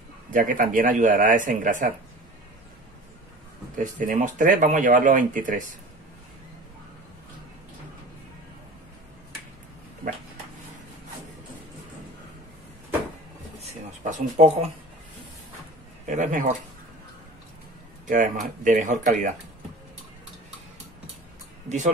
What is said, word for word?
ya que también ayudará a desengrasar. Entonces tenemos tres, vamos a llevarlo a veintitrés. Bueno, se nos pasa un poco, pero es mejor, queda de mejor calidad.